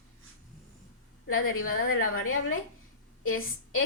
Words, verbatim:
La derivada de la variable es